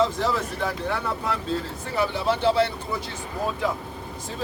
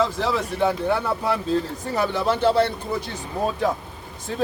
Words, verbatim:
Siyabe silandelana phambili singabi labantu abayencroaches motor sibe